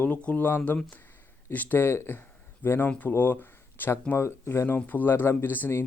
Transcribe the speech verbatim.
yolu kullandım. İşte Venom Pool, o çakma Venom Pool'lardan birisini